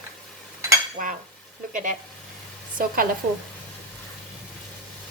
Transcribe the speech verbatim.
Wow, look at that, so colorful.